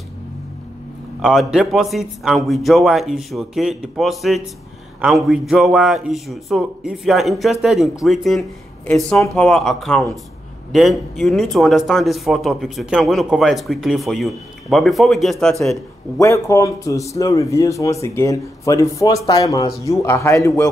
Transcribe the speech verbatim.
uh, deposit and withdrawal issue. Okay, deposit and withdrawal issue. So if you are interested in creating a SunPower account, then you need to understand these four topics. Okay, I'm going to cover it quickly for you. But before we get started, welcome to Slow Reviews once again. For the first timers, you are highly welcome.